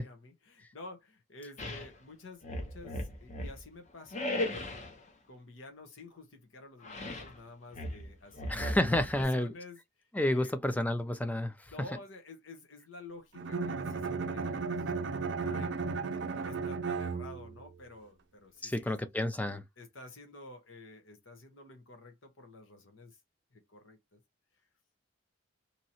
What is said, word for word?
a mí. No, este, muchas, muchas, y así me pasa con, con villanos sin justificar a los villanos, nada más eh, así por decisiones. Eh, gusto eh, personal, no pasa nada. no, o sea, es, es, es la lógica casi siempre, que, que no está tan errado, ¿no? Pero, pero sí Sí, con lo que está, piensa. está haciendo, eh, está haciendo lo incorrecto por las razones eh, correctas.